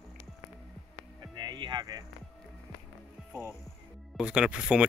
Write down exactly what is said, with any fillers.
And there you have it. Four. I was going to perform a